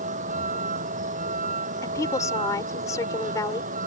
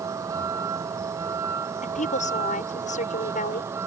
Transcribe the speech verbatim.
And people saw it in the circular valley.